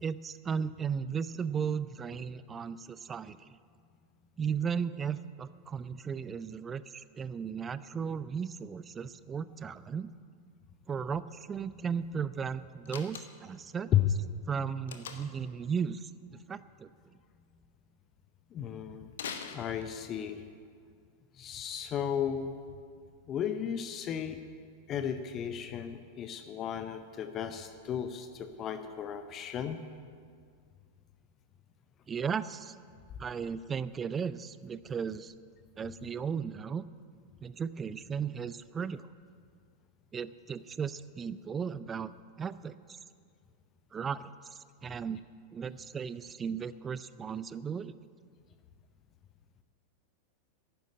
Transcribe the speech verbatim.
It's an invisible drain on society. Even if a country is rich in natural resources or talent, corruption can prevent those assets from being used effectively. Mm, I see. So, would you say education is one of the best tools to fight corruption? Yes, I think it is because, as we all know, education is critical. It teaches people about ethics, rights, and let's say civic responsibility.